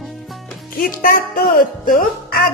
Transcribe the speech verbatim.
Kita tutup